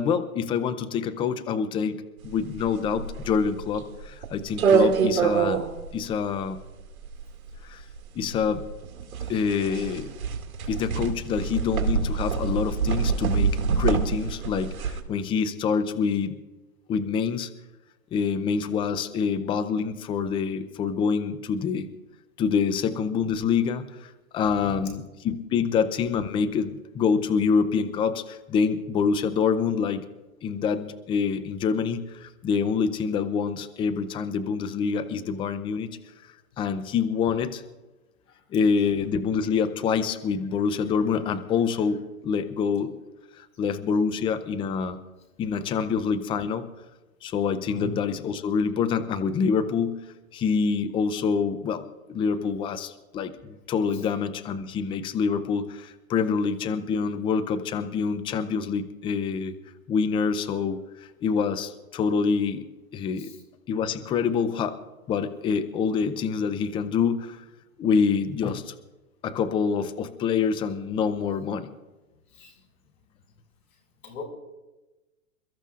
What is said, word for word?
Well, if I want to take a coach, I will take with no doubt Jurgen Klopp. I think Klopp Toyota is a purple. is a is a uh, is the coach that he don't need to have a lot of things to make great teams. Like when he starts with with Mainz, uh, Mainz was uh, battling for the for going to the to the second Bundesliga. Um, he picked that team and make it go to European cups. Then Borussia Dortmund, like in that uh, in Germany, the only team that wants every time the Bundesliga is the Bayern Munich, and he won it uh, the Bundesliga twice with Borussia Dortmund, and also let go left Borussia in a in a Champions League final. So I think that that is also really important. And with Liverpool, he also well, Liverpool was like totally damaged, and he makes Liverpool Premier League champion, World Cup champion, Champions League uh, winner. So it was totally uh, it was incredible how, what uh, all the things that he can do with just a couple of, of players and no more money.